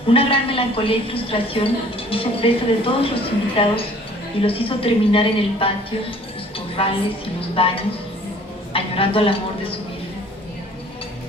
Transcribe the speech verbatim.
Una gran melancolía y frustración hizo presa de todos los invitados y los hizo terminar en el patio, los corrales y los baños, añorando al amor de su vida.